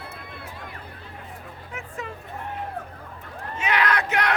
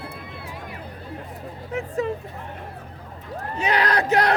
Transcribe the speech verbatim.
That's so funny. Yeah, go!